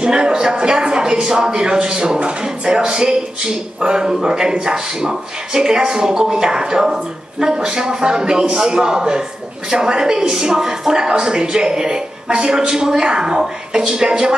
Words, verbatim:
Noi possiamo, grazie anche ai soldi non ci sono, però se ci um, organizzassimo, se creassimo un comitato, noi possiamo fare benissimo, possiamo fare benissimo una cosa del genere, ma se non ci muoviamo e ci piangiamo